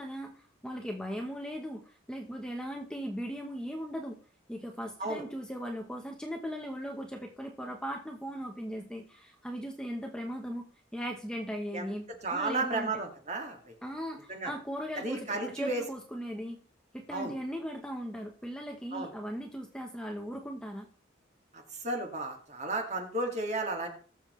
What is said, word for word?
వాళ్ళకి భయము లేదు. లేకపోతే ఎలాంటి బిడియము ఏముండదు. ఇక ఫస్ట్ టైమ్ అవును. చూసేవాళ్ళు ఒక్కోసారి చిన్న పిల్లల్ని ఒళ్ళో కూర్చోపెట్టుకొని పొరపాటున ఫోన్ ఓపెన్ చేస్తే అవి చూస్తే ఎంత ప్రమాదము. యాక్సిడెంట్ అయ్యేయి. ఎంత ఆహ్, చాలా లేకపోతే ప్రమాదం కదా! అవి. ఆ! ఆ నిజంగానే. కూరగాయలు అది కోసేటప్పుడు కలిచి చేత్తో వేసి కోసుకునేది. అవును. ఇట్లాంటియన్నీ పెడతా ఉంటారు. పిల్లలకి అవును. అవన్నీ చూస్తే అసలు ఆళ్ళు ఊరుకుంటారా? అస్సలు బా చాలా కంట్రోల్ చేయాలి అలాంటి